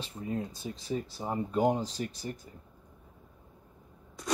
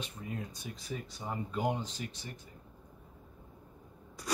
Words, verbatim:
We're unit six six, so I'm going to six sixty.